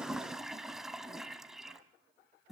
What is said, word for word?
(no speech)